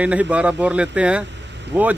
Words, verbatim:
नहीं बारह बोर लेते हैं वो